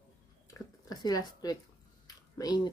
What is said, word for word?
Kasi last week, mainit